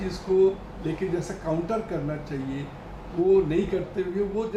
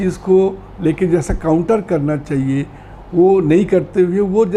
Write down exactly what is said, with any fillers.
इसको लेके जैसा काउंटर करना चाहिए वो नहीं करते हुए वो